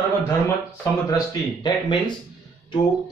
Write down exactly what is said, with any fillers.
સર્વધર્મ સમદ્રષ્ટિ. That means to